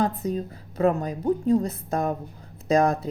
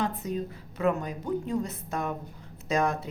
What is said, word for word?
про майбутню виставу в театрі